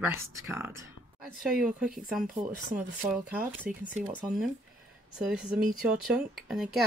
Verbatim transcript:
rest card. I'd show you a quick example of some of the soil cards so you can see what's on them. So this is a meteor chunk, and again